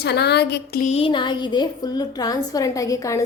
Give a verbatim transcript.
ಚೆನ್ನಾಗಿ ಕ್ಲೀನ್ ಆಗಿದೆ, full transparent ಆಗಿ ಕಾಣಿಸ್ತಾ